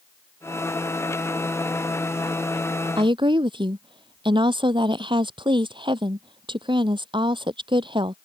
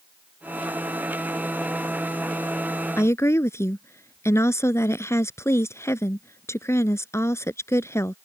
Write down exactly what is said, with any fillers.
I agree with you, and also that it has pleased heaven to grant us all such good health